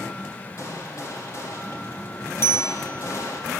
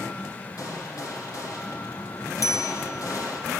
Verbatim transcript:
(no speech)